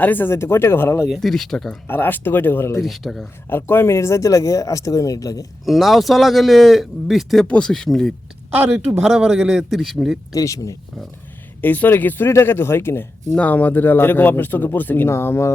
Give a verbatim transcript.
আরিচা যাইতে কয় টাকা ভাড়া লাগে? তিরিশ টাকা। আর আসতে কয় টাকা ভাড়া লাগে? তিরিশ টাকা। আর কয় মিনিট যাইতে লাগে, আসতে কয় মিনিট লাগে? নাও চলা গেলে বিশ থেকে পঁচিশ মিনিট, আর একটু ভাড়া ভাড়া গেলে তিরিশ মিনিট। তিরিশ মিনিট। এই চরে কি চুরি ডাকাতি হয় কিনা? না, আমাদের এলাকায় এরকম আপনার চোখে পড়ছে কিনা? না, আমার